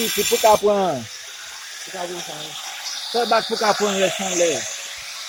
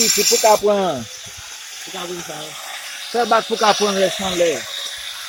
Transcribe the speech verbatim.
Si pou ka pran, se bak pou ka pran resman le.